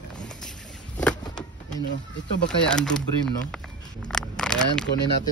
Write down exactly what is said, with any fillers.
Ito ba kaya ang dubrim, no? Ayan, kunin natin.